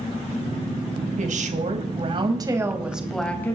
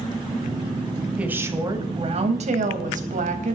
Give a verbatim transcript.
His short, round tail was black and